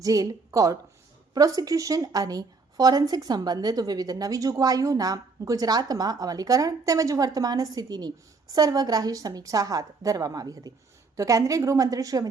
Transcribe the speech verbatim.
Jail, court, prosecution અને forensic સંબંધિત વિવિધ નવી જોગવાઈઓના ગુજરાતમાં અમલીકરણ તેમજ વર્તમાન સ્થિતિની સર્વગ્રાહી સમીક્ષા હાથ ધરવામાં આવી હતી. તો કેન્દ્રીય ગૃહમંત્રી શ્રી